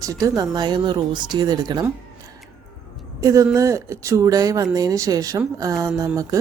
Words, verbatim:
വെച്ചിട്ട് നന്നായി ഒന്ന് റോസ്റ്റ് ചെയ്തെടുക്കണം. ഇതൊന്ന് ചൂടായി വന്നതിന് ശേഷം നമുക്ക്